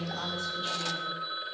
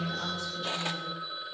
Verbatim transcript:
(no speech)